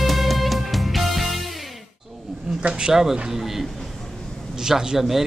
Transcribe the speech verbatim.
Sou um capixaba de, de Jardim América.